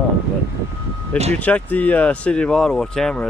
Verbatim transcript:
But if you check the uh, City of Ottawa cameras,